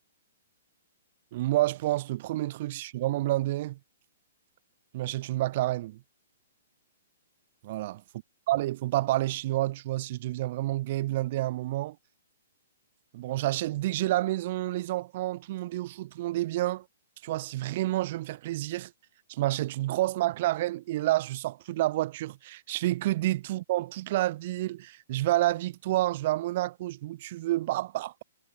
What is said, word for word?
Moi, je pense, le premier truc, si je suis vraiment blindé, je m'achète une McLaren. Voilà. Faut pas parler, faut pas parler chinois, tu vois, si je deviens vraiment gay, blindé à un moment. Bon, j'achète dès que j'ai la maison, les enfants, tout le monde est au chaud, tout le monde est bien. Tu vois, si vraiment je veux me faire plaisir, je m'achète une grosse McLaren et là, je sors plus de la voiture. Je fais que des tours dans toute la ville. Je vais à la Victoire, je vais à Monaco, je vais où tu veux. Bah, bah,